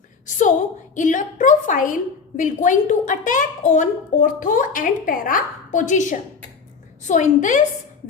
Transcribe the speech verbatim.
So electrophile will going to attack on ortho and para position. So in this